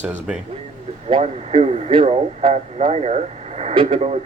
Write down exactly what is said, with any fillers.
says me. Wind one two zero at Niner. Visibility.